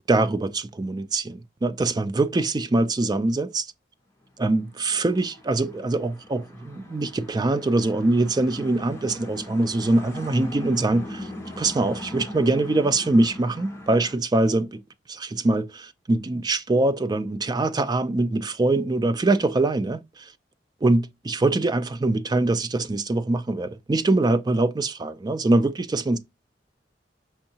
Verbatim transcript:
darüber zu kommunizieren, ne? Dass man wirklich sich mal zusammensetzt, ähm, völlig also also auch auch nicht geplant oder so und jetzt ja nicht irgendwie 'n Abendessen draus machen oder so, sondern einfach mal hingehen und sagen: „Pass mal auf, ich möchte mal gerne wieder was für mich machen.“ Beispielsweise, ich sage jetzt mal, 'n g Sport oder 'n Theaterabend mit mit Freunden oder vielleicht auch alleine. Und ich wollte dir einfach nur mitteilen, dass ich das nächste Woche machen werde. Nicht um Erlaub Erlaubnis fragen, ne, sondern wirklich, dass man